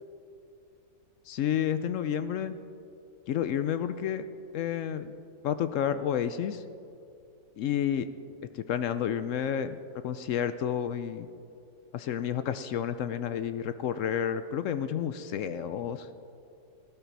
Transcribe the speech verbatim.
Sí, este noviembre quiero irme porque eh, va a tocar Oasis y estoy planeando irme al concierto y hacer mis vacaciones también ahí, recorrer. Creo que hay muchos museos.